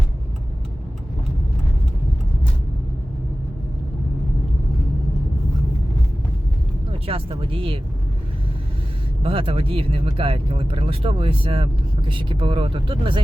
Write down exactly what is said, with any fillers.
Ну, часто водії, багато водіїв не вмикають, коли перелаштовуються, поки що повороту. Тут ми